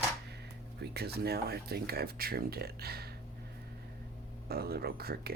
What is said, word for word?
because now I think I've trimmed it a little crooked.